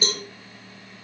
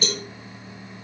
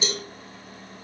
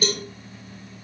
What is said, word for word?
(no speech)